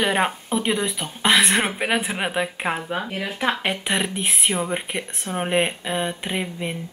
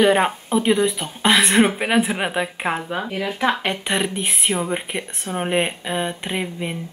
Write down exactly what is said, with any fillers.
Allora, oddio dove sto? Sono appena tornata a casa. In realtà è tardissimo perché sono le uh, tre e venti.